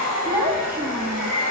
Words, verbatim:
Hmm.